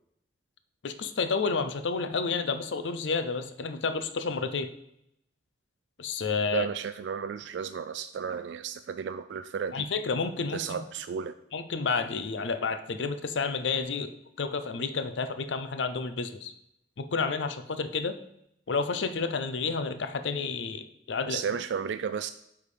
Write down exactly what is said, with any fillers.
مش قصه هيطول، ما مش هيطول قوي يعني، ده بس هو دور زياده، بس كانك بتلعب دور ستاشر مرتين بس. لا انا شايف ان هو ملوش لازمه، اصل انا يعني هستفاد إيه لما كل الفرق على دي فكره ممكن ممكن تصعد بسهوله؟ ممكن بعد يعني بعد تجربه كاس العالم الجايه دي، كوكب في امريكا، انت عارف امريكا اهم حاجه عندهم البيزنس، ممكن يكونوا عاملينها عشان خاطر كده، ولو فشلت يقول لك هنلغيها ونرجعها تاني لعادل بس هي الاساسي. مش في امريكا بس،